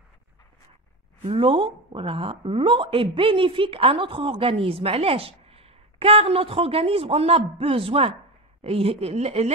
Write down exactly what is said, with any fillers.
L'eau, voilà, l'eau est bénéfique à notre organisme. Car notre organisme, on a besoin.